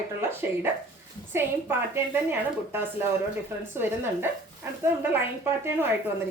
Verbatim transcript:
ആയിട്ടുള്ള shade. Same pattern തന്നെയാണ് ബുട്ടാസിൽ, ഓരോ ഡിഫറൻസ് വരുന്നുണ്ട്. അടുത്ത നമ്മുടെ ലൈൻ പാറ്റേണുമായിട്ട് വന്നിരിക്കുന്നത്